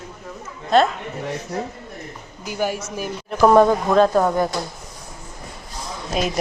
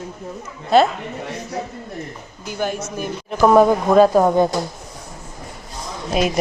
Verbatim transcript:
হ্যাঁ device name এরকম ভাবে ঘোরাতে হবে এখন এই